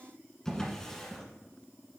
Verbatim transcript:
(no speech)